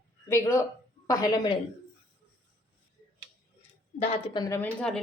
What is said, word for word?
वेगळं पाहायला मिळेल. दहा ते पंधरा मिनिट झाले